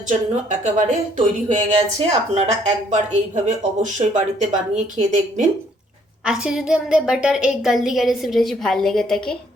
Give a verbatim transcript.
জন্য একেবারে তৈরি হয়ে গেছে। আপনারা একবার এইভাবে অবশ্যই বাড়িতে বানিয়ে খেয়ে দেখবেন। আজকে যদি আমাদের বাটার এগ গার্লিক রেসিপিটা যদি ভালো লেগে থাকে